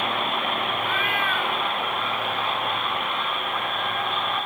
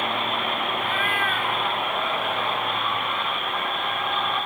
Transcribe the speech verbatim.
(no speech)